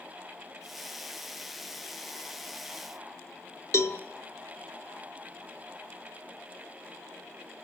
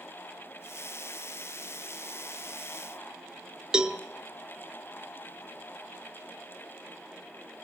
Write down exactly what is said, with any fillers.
(no speech)